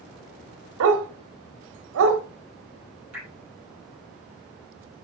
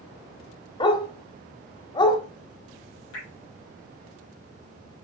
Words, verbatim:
(no speech)